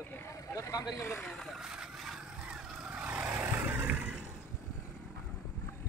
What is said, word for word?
काम करेंगे।